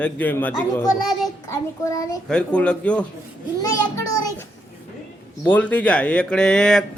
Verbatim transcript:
લખજો એમાંથી ખરખું લખજો બોલતી જા એકડે એક